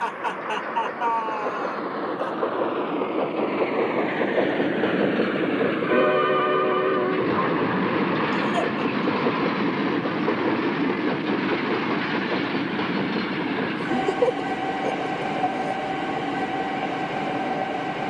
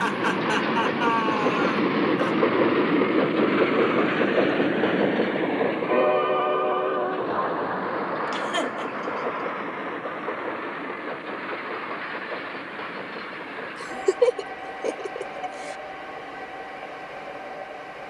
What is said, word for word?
(no speech)